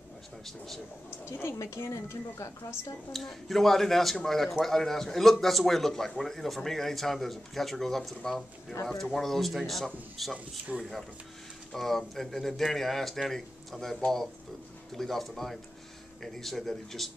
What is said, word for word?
Nice, nice thing to see. Do you think McKenna and Kimball got crossed up on that? You know what? I didn't ask him. I, quite, I didn't ask him. It looked. That's the way it looked like. When it, you know, for me, anytime there's a catcher goes up to the mound, you know, after, after one of those mm-hmm. things, something something screwy happened. Um, and, and then Danny, I asked Danny on that ball to lead off the ninth, and he said that he just